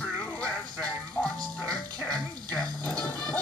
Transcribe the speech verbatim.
true as a monster can get.